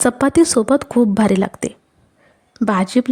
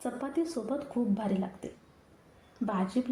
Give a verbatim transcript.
चपातीसोबत खूप भारी लागते. भाजी